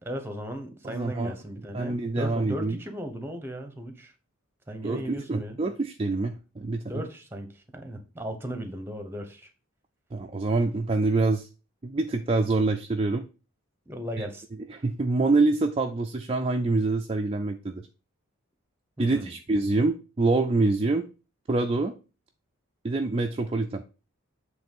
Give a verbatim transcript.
Evet, o zaman O senden zaman gelsin bir ben tane. bir devam Dört dört edeyim. iki mi oldu? Ne oldu ya sonuç? Sen gene Dört üç yeniyorsun mü? beni. Dört üç değil mi? Bir tane. Dört üç sanki. Aynen. Altını bildim, doğru, dört üç. Tamam, o zaman ben de biraz bir tık daha zorlaştırıyorum. Yolla gelsin. Mona Lisa tablosu şu an hangi müzede sergilenmektedir? Hı hı. British Museum, Louvre Museum, Prado, bir de Metropolitan.